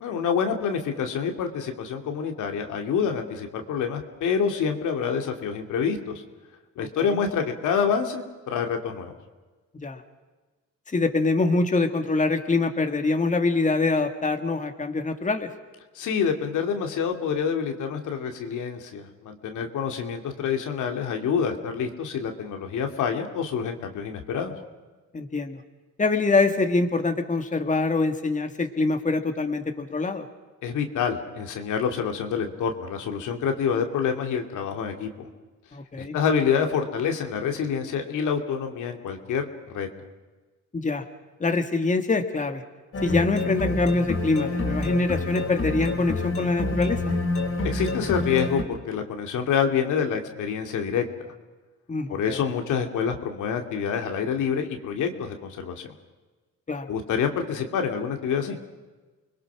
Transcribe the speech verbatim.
Bueno, una buena planificación y participación comunitaria ayudan a anticipar problemas, pero siempre habrá desafíos imprevistos. La historia muestra que cada avance trae retos nuevos. Ya. Si dependemos mucho de controlar el clima, perderíamos la habilidad de adaptarnos a cambios naturales. Sí, depender demasiado podría debilitar nuestra resiliencia. Mantener conocimientos tradicionales ayuda a estar listos si la tecnología falla o surgen cambios inesperados. Entiendo. ¿Qué habilidades sería importante conservar o enseñar si el clima fuera totalmente controlado? Es vital enseñar la observación del entorno, la solución creativa de problemas y el trabajo en equipo. Ok, Estas habilidades fortalecen la resiliencia y la autonomía en cualquier reto. ya. La resiliencia es clave. Si ya no enfrentan cambios de clima, las nuevas generaciones perderían conexión con la naturaleza. Existe ese riesgo porque la conexión real viene de la experiencia directa. Mm, Por eso muchas escuelas promueven actividades al aire libre y proyectos de conservación. ¿Te claro. gustaría participar en alguna actividad así?